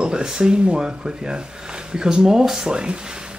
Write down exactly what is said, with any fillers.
A little bit of seam work with you, because mostly